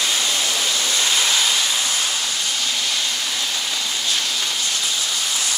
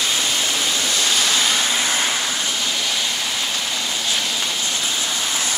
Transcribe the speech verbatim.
(no speech)